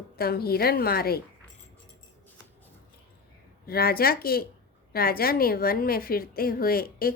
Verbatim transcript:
उत्तम हिरन मारे। राजा के राजा ने वन में फिरते हुए एक